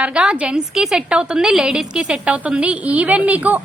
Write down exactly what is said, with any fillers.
Gents కి set అవుతుంది, ladies కి సెట్ అవుతుంది. ఈవెన్ మీకు